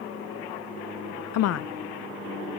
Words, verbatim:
Come on.